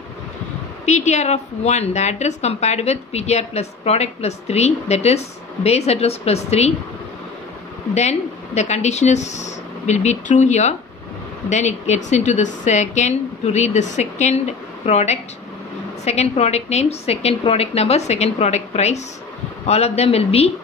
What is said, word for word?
P T R of one, the address compared with P T R plus product plus three, that is base address plus three. Then the condition is will be true here. Then it gets into the second, to read the second product, second product name, second product number, second product price. All of them will be